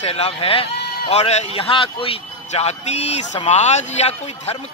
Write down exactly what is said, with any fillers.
सैलाब है और यहाँ कोई जाति, समाज या कोई धर्म